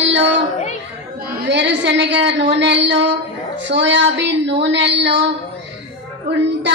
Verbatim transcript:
వేరుశనగ నూనెల్లో, సోయాబీన్ నూనెల్లో ఉంటా